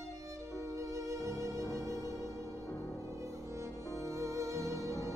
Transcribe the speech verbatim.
(no speech)